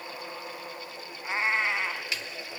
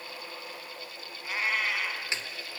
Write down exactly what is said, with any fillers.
(no speech)